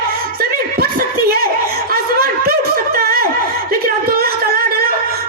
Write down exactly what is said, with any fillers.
जमीन फट सकती है, आसमान टूट सकता है, लेकिन अब्दुल्लाह का लाडला